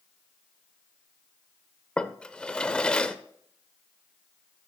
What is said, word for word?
(no speech)